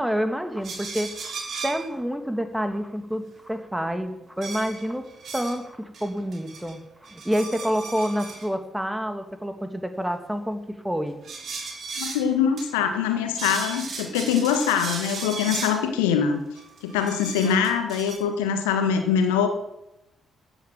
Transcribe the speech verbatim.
Não, eu imagino, porque você é muito detalhista em tudo que você faz. Eu imagino o tanto que ficou bonito. E aí você colocou na sua sala, você colocou de decoração, como que foi? Na minha sala, porque tem duas salas, né? Eu coloquei na sala pequena, que estava assim, sem nada, aí eu coloquei na sala menor,